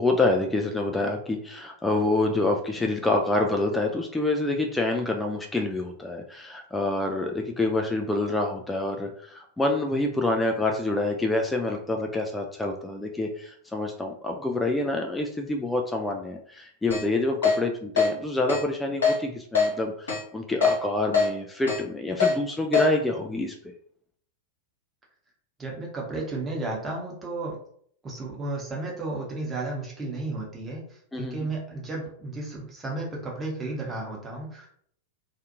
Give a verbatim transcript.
होता है देखिए, जैसे आपने बताया कि अ, वो जो आपके शरीर का आकार बदलता है तो उसकी वजह से देखिए चयन करना मुश्किल भी होता है। और देखिए कई बार शरीर बदल रहा होता है और मन वही पुराने आकार से जुड़ा है कि वैसे मैं लगता था कैसा अच्छा लगता था। देखिए समझता हूँ, आप घबराइए ना, ये स्थिति बहुत सामान्य है। ये बताइए जब आप कपड़े चुनते हैं तो ज़्यादा परेशानी होती किसमें, मतलब उनके आकार में, फिट में या फिर दूसरों की राय क्या होगी इस पे? जब मैं कपड़े चुनने जाता हूँ तो उस अ, समय तो उतनी ज़्यादा मुश्किल नहीं होती है हुँ, हुँ, क्योंकि हुँ। मैं जब जिस समय पे कपड़े खरीद रहा होता हूँ